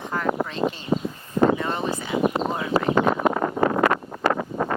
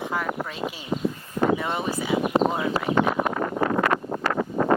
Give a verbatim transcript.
heartbreaking. I know it was at war right now.